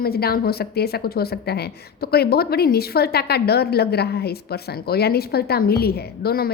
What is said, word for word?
Image down हो सकती है, ऐसा कुछ हो सकता है। तो कोई बहुत बड़ी निष्फलता का डर लग रहा है इस पर्सन को, या निष्फलता मिली है, दोनों में